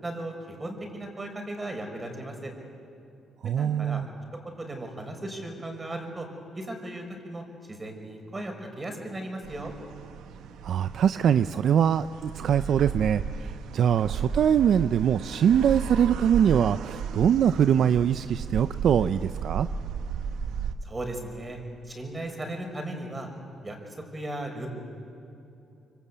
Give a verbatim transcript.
など基本的な声かけが役立ちます。お普段からー。一言でも話す習慣があると、いざという時も自然に声をかけやすくなりますよ。ああ、確かにそれは使えそうですね。じゃあ、初対面でも信頼されるためには、どんな振る舞いを意識しておくといいですか？そうですね。信頼されるためには、約束やルール